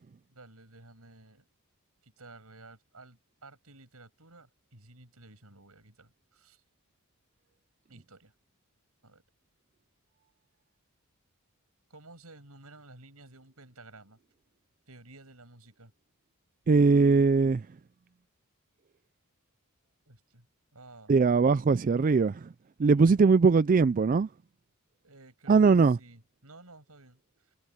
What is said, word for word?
Dale, déjame quitarle ar- al- arte y literatura y cine y televisión lo voy a quitar. Historia. A ver. ¿Cómo se enumeran las líneas de un pentagrama? Teoría de la música. Eh, Este. Ah, de abajo hacia arriba. Le pusiste muy poco tiempo, ¿no? eh, Ah, creo no, que no. sí. No, no, está bien.